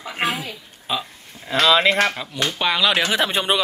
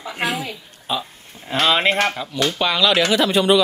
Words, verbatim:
อ๋อนี่ครับหมูปางแล้วเดี๋ยวให้ท่านผู้ชมดู